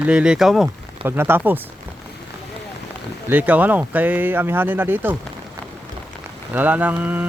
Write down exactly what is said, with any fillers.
Lilikaw mo pag natapos. Likaw ano, kay amihanin na dito. Wala nang